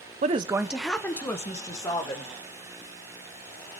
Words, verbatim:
What is going to happen to us, Mister Salvin?